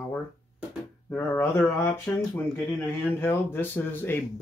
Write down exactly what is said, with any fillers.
There are other options when getting a handheld. This is a